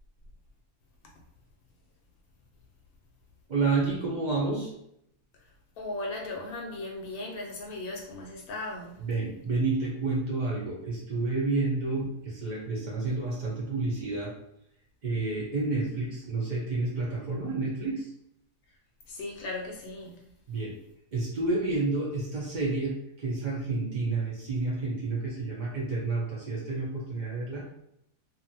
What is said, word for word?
Hola Angie, ¿cómo vamos? Hola Johan, bien, bien, gracias a mi Dios, ¿cómo has estado? Ven, ven y te cuento algo. Estuve viendo que se le, le están haciendo bastante publicidad eh, en Netflix. No sé, ¿tienes plataforma de Netflix? Sí, claro que sí. Bien, estuve viendo esta serie que es argentina, es cine argentino que se llama Eternauta. ¿Sí has tenido oportunidad de verla?